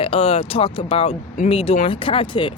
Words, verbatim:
uh, talked about me doing content